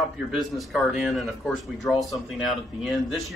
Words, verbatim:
Pop your business card in, and of course we draw something out at the end. This year